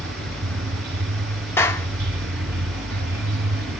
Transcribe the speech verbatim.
(no speech)